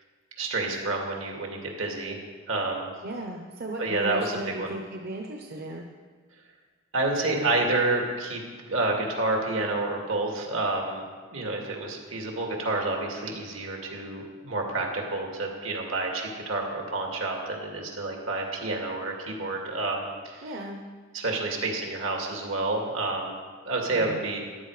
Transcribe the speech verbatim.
strays from when you when you get busy. Um, Yeah, so what but yeah, that kind of was a stuff big do you one. think you'd be interested in? I would say either keep uh, guitar, piano, or both. Um, you know, if it was feasible, guitar is obviously easier to more practical to you know buy a cheap guitar from a pawn shop than it is to like buy a piano or a keyboard. Um, Yeah, especially space in your house as well. Um, I would say I would right. be